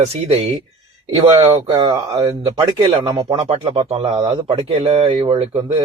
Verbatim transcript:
சீதை இவ இந்த படுக்கையில நம்ம போன பாட்டுல பார்த்தோம்ல, அதாவது படுக்கையில இவளுக்கு வந்து